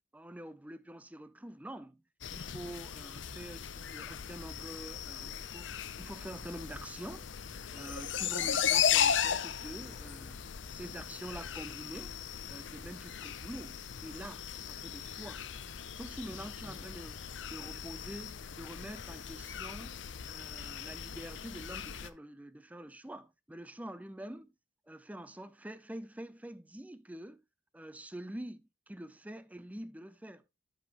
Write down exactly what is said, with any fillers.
on est au boulot puis on s'y retrouve. Non, il faut euh, faire un certain nombre, euh, il, faut, il faut faire un certain nombre d'actions euh, qui vont maintenant faire en sorte que euh, ces actions-là combinées euh, deviennent jusqu'au boulot. Et là, ça fait des choix. Donc si maintenant je suis en train de, de reposer, de remettre en question euh, la liberté de l'homme de faire le, de, de faire le choix, mais le choix en lui-même euh, fait en sorte, fait, fait, fait, fait dire que euh, celui qui le fait est libre de le faire.